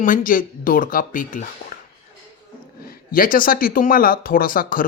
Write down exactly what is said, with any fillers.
म्हणजे दोडका पीक लागवड. याच्यासाठी तुम्हाला थोडासा खर्च